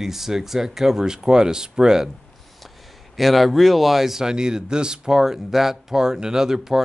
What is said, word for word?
eighty-six, that covers quite a spread. And I realized I needed this part and that part and another part.